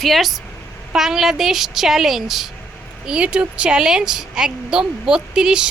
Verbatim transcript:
viewers, Bangladesh challenge YouTube challenge একদম বত্রিশ